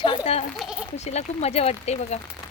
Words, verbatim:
आता खुशीला खूप मजा वाटते बघा.